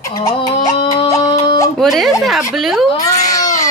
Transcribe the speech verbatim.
Oh. What is that, Blue? Oh.